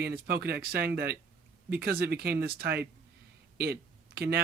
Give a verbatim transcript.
in its Pokedex saying that because it became this type, it can now